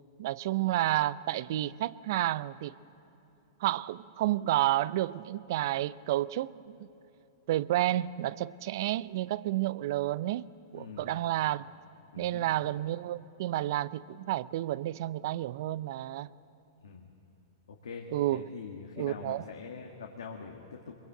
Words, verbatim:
Nói chung là tại vì khách hàng thì họ cũng không có được những cái cấu trúc về brand nó chặt chẽ như các thương hiệu lớn ấy của cậu Ừm, đang làm, nên ừm, là gần như khi mà làm thì cũng phải tư vấn để cho người ta hiểu hơn mà. ừm. OK, Ừ. thế thì khi Ừ nào mình thế. sẽ gặp nhau để tiếp tục